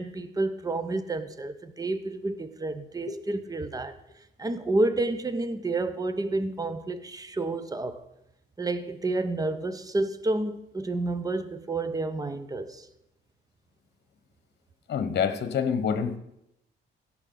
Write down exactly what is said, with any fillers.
people promise themselves they will be different, they still feel that. And old tension in their body when conflict shows up, like their nervous system remembers before their mind does. Oh, that's such an important